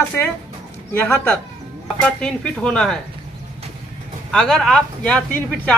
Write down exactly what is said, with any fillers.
से यहाँ तक आपका तीन फीट होना है। अगर आप यहाँ तीन फीट